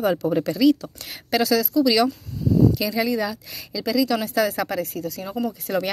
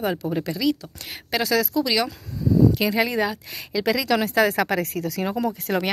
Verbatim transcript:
al pobre perrito. Pero se descubrió que en realidad el perrito no está desaparecido, sino como que se lo habían